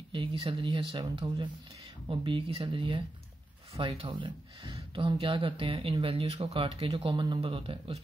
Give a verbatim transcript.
ए की सैलरी है seven thousand और बी की सैलरी है फाइव थाउजेंड। तो हम क्या करते हैं, इन वैल्यूज़ को काट के जो कॉमन नंबर होता है उस